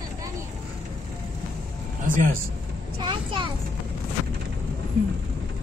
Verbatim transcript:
Gracias. Gracias.